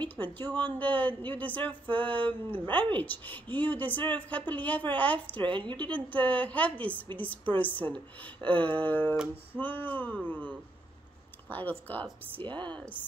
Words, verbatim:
You want uh, you deserve um, marriage, you deserve happily ever after, and you didn't uh, have this with this person. Uh, hmm. Five of Cups, yes.